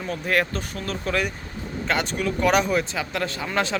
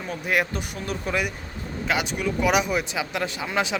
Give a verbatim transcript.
মধ্যে এত সুন্দর করে কাজগুলো করা হয়েছে, আপনারা সামনাসামনি